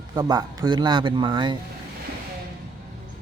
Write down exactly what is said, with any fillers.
กระบะพื้นล่างเป็นไม้